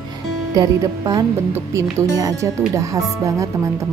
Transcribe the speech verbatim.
Dari depan bentuk pintunya aja tuh udah khas banget teman-teman.